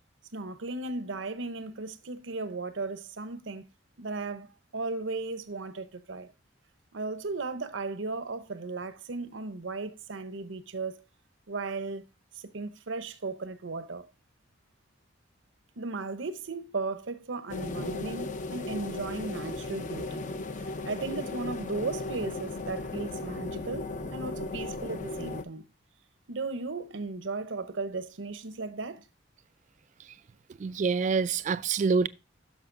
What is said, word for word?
Snorkeling and diving in crystal clear water is something that I have always wanted to try. I also love the idea of relaxing on white sandy beaches while sipping fresh coconut water. The Maldives seem perfect for unwinding and enjoying natural beauty. I think it's one of those places that feels magical and also peaceful at the same time. Do you enjoy tropical destinations like that? Yes, absolutely.